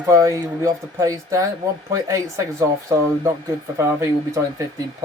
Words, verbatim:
Ferrari will be off the pace there. one point eight seconds off, so not good for Ferrari. Will be time fifteen.